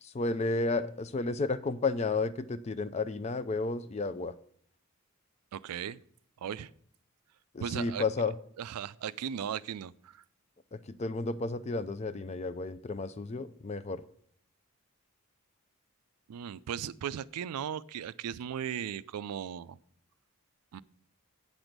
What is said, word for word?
Suele, suele ser acompañado de que te tiren harina, huevos y agua. Ok. Hoy. Pues a- Sí, aquí, pasa. ajá, aquí no, aquí no. Aquí todo el mundo pasa tirándose harina y agua y entre más sucio, mejor. Mm, pues, pues aquí no, aquí, aquí es muy como, mm,